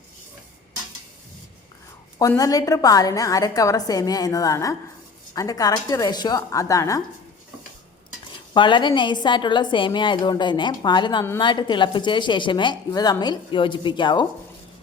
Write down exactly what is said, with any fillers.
ഒന്നര ലിറ്റർ പാലിന് അര കവർ സേമിയ എന്നതാണ് അതിൻ്റെ കറക്റ്റ് റേഷ്യോ. അതാണ് വളരെ നൈസായിട്ടുള്ള സേമിയ ആയതുകൊണ്ട് തന്നെ പാല് നന്നായിട്ട് തിളപ്പിച്ചതിന് ശേഷമേ ഇവ തമ്മിൽ യോജിപ്പിക്കാവൂ.